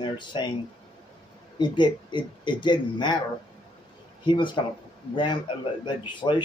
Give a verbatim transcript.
They're saying it did it, it didn't matter. He was going to ram legislation.